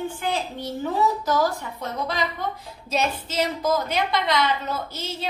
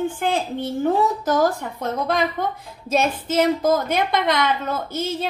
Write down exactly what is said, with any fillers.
quince minutos a fuego bajo, ya es tiempo de apagarlo y ya